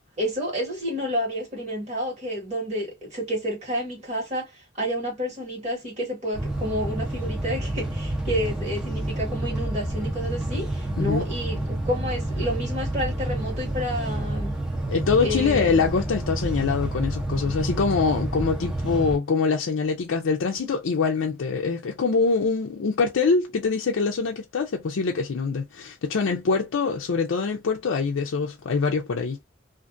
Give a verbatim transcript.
Eso, eso sí no lo había experimentado, que donde, que cerca de mi casa haya una personita así que se pueda, como una figurita de que, que eh, significa como inundación y cosas así, ¿no? Ujú. Y como es, lo mismo es para el terremoto y para... En todo Chile eh, la costa está señalado con esas cosas, así como, como tipo, como las señaléticas del tránsito, igualmente. Es, es como un, un cartel que te dice que en la zona que estás es posible que se inunde. De hecho, en el puerto, sobre todo en el puerto, hay de esos, hay varios por ahí.